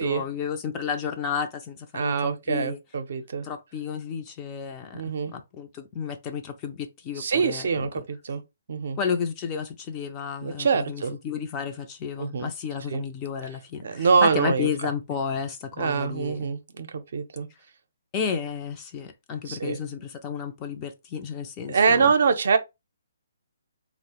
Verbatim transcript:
Sì. vivevo sempre la giornata senza farmi Ah, okay, ho troppi capito. troppi come si dice, Mh-mh. appunto, mettermi troppi obiettivi Sì, oppure sì, ho comunque capito. Mh-mh. quello che succedeva, succedeva, Ma uhm, quello che mi certo. sentivo di fare facevo. Ma Mh-mh, sì, è la cosa sì. migliore alla fine. Eh, no, Fatti a me no, pesa un infatti. po', eh, 'sta cosa Ah, di mh-mh, ho capito. Eh, sì, anche perché io Sì. son sempre stata una un po' libertin cioè nel Eh, no, senso no, ce